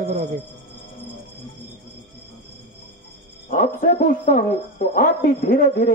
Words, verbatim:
आपसे पूछता हूँ तो आप भी धीरे धीरे